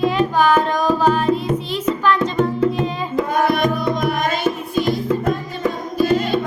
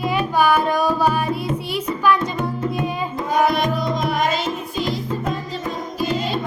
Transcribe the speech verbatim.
ਵਾਰੋ ਵਾਰੀ ਸੀਸ ਪੰਜ ਮੰਗੇ, ਵਾਰੋ ਵਾਰੀ ਸੀਸ ਪੰਜ ਮੰਗੇ।